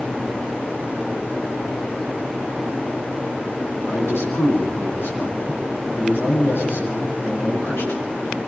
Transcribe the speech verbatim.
I disapprove of this company. It is unnecessary and unchristian.